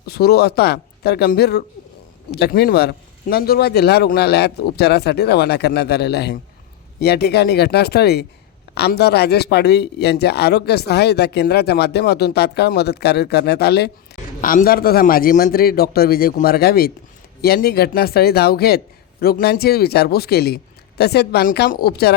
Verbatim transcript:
सुरू असता तर गंभीर जखमींवर नंदुरबार जिल्हा रुग्णालयात उपचारासाठी रवाना करण्यात आलेलं आहे. या ठिकाणी घटनास्थळी आमदार राजेश पाडवी यांच्या आरोग्य सहायता केंद्राच्या माध्यमातून तात्काळ मदत कार्य करण्यात आले. आमदार तथा माजी मंत्री डॉक्टर विजयकुमार गावित यांनी घटनास्थळी धाव घेत रुग्णांची विचारपूस केली. तसेच बांधकाम उपचार